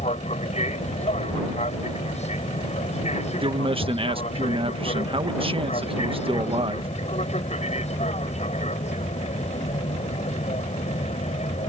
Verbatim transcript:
Gilgamesh then asked Pure Navigation how would chance if he was still alive.